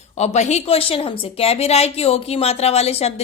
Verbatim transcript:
और वही क्वेश्चन हमसे कह भी रहा है कि ओ की मात्रा वाले शब्द